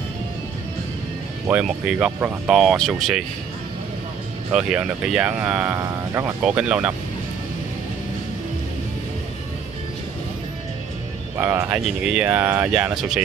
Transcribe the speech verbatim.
với một cái gốc rất là to xù xì, thể hiện được cái dáng rất là cổ kính lâu năm. Và thấy nhìn cái da nó xù xì